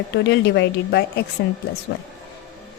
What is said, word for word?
factorial divided by xn plus one.